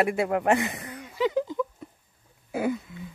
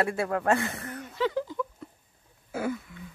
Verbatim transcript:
দিতে পারবা।